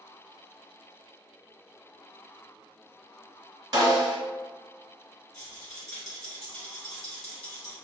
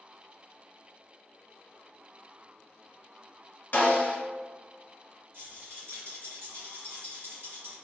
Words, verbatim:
(no speech)